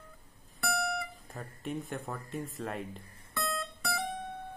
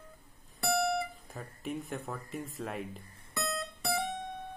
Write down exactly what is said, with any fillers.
Thirteen से fourteen slide.